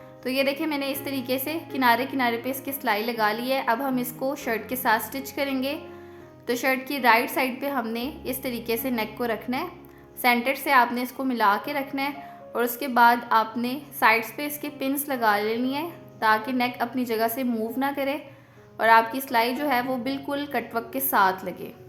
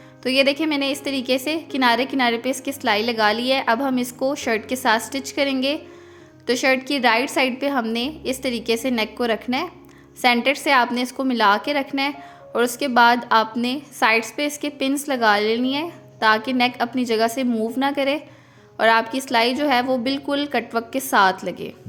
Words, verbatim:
तो ये देखिए मैंने इस तरीके से किनारे किनारे पे इसकी सिलाई लगा ली है। अब हम इसको शर्ट के साथ स्टिच करेंगे। तो शर्ट की राइट साइड पे हमने इस तरीके से नेक को रखना है, सेंटर से आपने इसको मिला के रखना है और उसके बाद आपने साइड्स पे इसके पिन्स लगा लेनी है ताकि नेक अपनी जगह से मूव ना करे और आपकी सिलाई जो है वो बिल्कुल कटवर्क के साथ लगे।